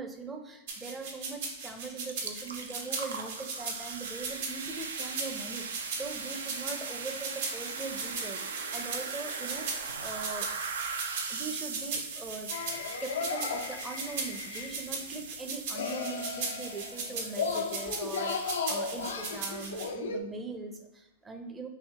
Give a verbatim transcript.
You know, there are so much scammers in the social media who will notice that and they will easily scam your money. So you should not oversell the personal details. And also, you know, uh, we should be uh, skeptical of the unknown links. We should not click any unknown links which we receive through messages or uh, Instagram, through the mails. And you know,